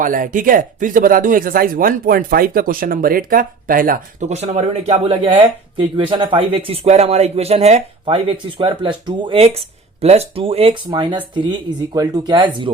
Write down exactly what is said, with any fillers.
वाला है। ठीक है, फिर से बता दूं एक्सरसाइज वन पॉइंट फाइव का क्वेश्चन नंबर एट का पहला। तो क्वेश्चन नंबर वन में क्या बोला गया है कि इक्वेशन है फाइव एक्स स्क्वायर, हमारा इक्वेशन है five x square plus two x plus two x minus three is equal to क्या है जीरो।